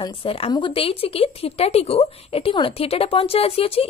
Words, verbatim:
answer हमको देछि कि थीटा टी को एठी कोन थीटा टा पंचाशी अछि